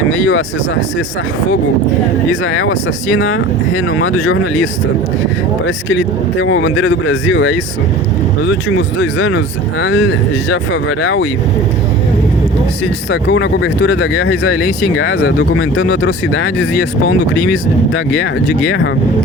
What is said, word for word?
Em meio a cessar fogo, Israel assassina renomado jornalista. Parece que ele tem uma bandeira do Brasil, é isso? Nos últimos dois anos, Al-Jafarawi se destacou na cobertura da guerra israelense em Gaza, documentando atrocidades e expondo crimes da guerra, de guerra